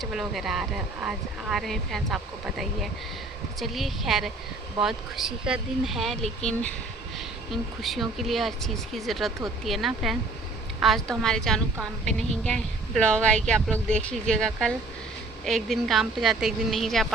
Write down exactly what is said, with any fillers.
Festival वगैरह आ रहा आज आ रहे हैं फ्रेंड्स, आपको पता ही है। तो चलिए खैर बहुत खुशी का दिन है, लेकिन इन खुशियों के लिए हर चीज़ की ज़रूरत होती है ना फ्रेंड। आज तो हमारे जानू काम पे नहीं गए, ब्लॉग आएगी आप लोग देख लीजिएगा। कल एक दिन काम पे जाते एक दिन नहीं जा